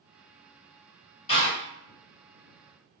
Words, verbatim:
(no speech)